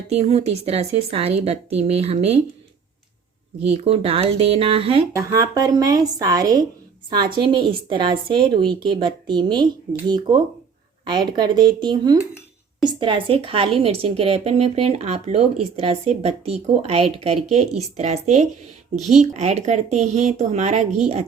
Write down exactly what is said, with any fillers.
करती हूँ। तो इस तरह से सारी बत्ती में हमें घी को डाल देना है। यहाँ पर मैं सारे सांचे में इस तरह से रुई के बत्ती में घी को ऐड कर देती हूँ। इस तरह से खाली मिर्चन के रैपर में फ्रेंड आप लोग इस तरह से बत्ती को ऐड करके इस तरह से घी ऐड करते हैं तो हमारा घी